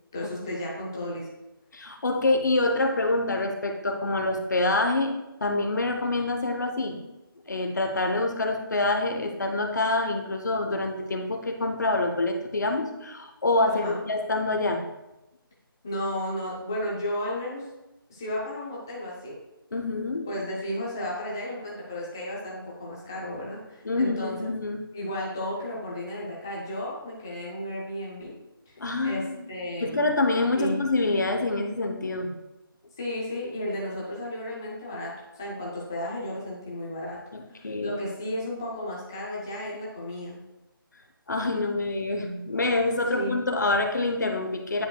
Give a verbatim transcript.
Entonces usted ya con todo listo. Ok, y otra pregunta respecto a como al hospedaje, ¿también me recomienda hacerlo así? Eh, tratar de buscar hospedaje estando acá, incluso durante el tiempo que he comprado los boletos, digamos, o hacerlo ya Ajá. estando allá. No, no, bueno, yo al menos, si va para un hotel o así, Ujú, pues de fijo se va para allá y lo encuentra, pero es que ahí va a estar un poco más caro, ¿verdad? ujú, Entonces, ujú. igual todo que lo coordine desde acá. Yo me quedé en un Airbnb. Ah, es que Este, ahora también hay muchas y posibilidades en ese sentido. sí, sí, y el de nosotros salió realmente barato. O sea, en cuanto a hospedaje, yo lo sentí muy barato. Ok, Lo que ok. sí es un poco más caro allá es la comida. Ay, no me digas. Ve, es otro punto, Sí. ahora que le interrumpí, que era